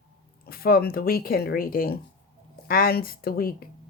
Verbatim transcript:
from the weekend reading and the week